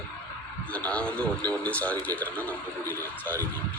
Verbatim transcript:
இதை நான் வந்து உடனே உடனே சாரி கேட்குறேன்னா நம்ப முடியல. சாரி.